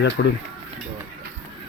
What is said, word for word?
त्याच्याकडून